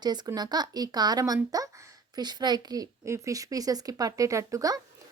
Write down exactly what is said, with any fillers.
చేసుకున్నాక ఈ కారం అంతా ఫిష్ ఫ్రైకి ఈ ఫిష్ పీసెస్కి పట్టేటట్టుగా